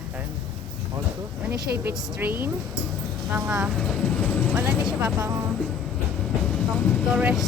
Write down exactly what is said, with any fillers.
And also, ano siya beach train, mga wala na siya pa pang pang tourist